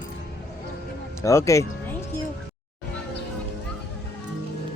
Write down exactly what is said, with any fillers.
Okay.